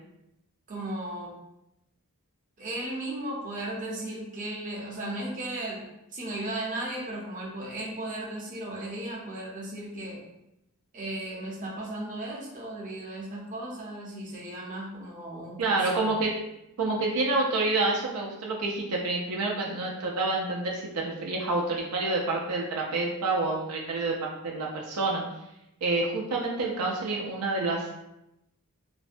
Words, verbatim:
como él mismo poder decir que él, le- o sea, no es que sin ayuda de nadie, pero como él, po- él poder decir, o ella poder decir que eh, me está pasando esto debido a estas cosas, y sería más como un Claro, como consejo. que, como que tiene autoridad, eso me gustó lo que dijiste. pri- Primero que no trataba de entender si te referías a autoritario de parte del terapeuta o autoritario de parte de la persona. Eh, justamente el counseling, una de las